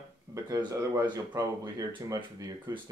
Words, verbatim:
because otherwise you'll probably hear too much of the acoustic.